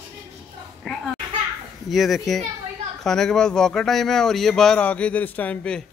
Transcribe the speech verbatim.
ये देखिए खाने के बाद वॉकर टाइम है और ये बाहर आ गए इधर इस टाइम पे